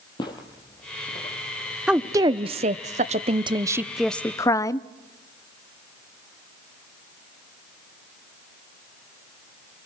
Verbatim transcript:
"How dare you say such a thing to me?" she fiercely cried.